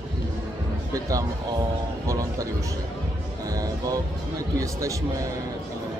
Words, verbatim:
Pytam o wolontariuszy, bo my tu jesteśmy